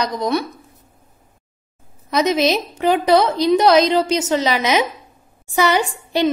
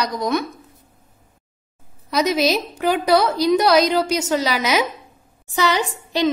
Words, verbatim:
ஆகவும், அதுவே புரோட்டோ இந்தோ ஐரோப்பிய சொல்லான சால்ஸ் என்